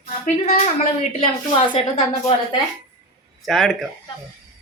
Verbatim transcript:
പിന്നെ നമ്മളെ വീട്ടിൽ നമുക്ക് വാസേട്ടൻ തന്ന പോലത്തെ ചായ എടുക്കാം.